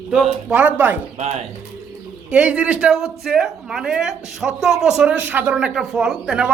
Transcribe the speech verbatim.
তো ভরত ভাই এই জিনিসটা হচ্ছে মানে শত বছরের সাধারণ একটা ফল, তাই না?